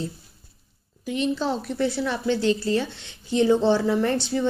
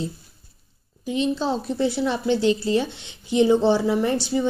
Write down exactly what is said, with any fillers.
तो इनका ऑक्यूपेशन आपने देख लिया कि ये लोग ऑर्नामेंट्स भी